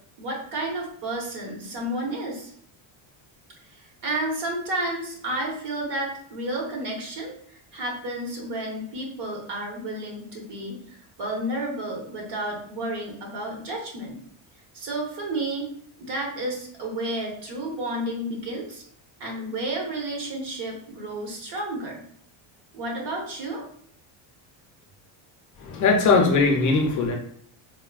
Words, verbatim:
what kind of person someone is. And sometimes I feel that real connection happens when people are willing to be vulnerable without worrying about judgment. So for me, that is where true bonding begins and where relationship grows stronger. What about you? That sounds very meaningful and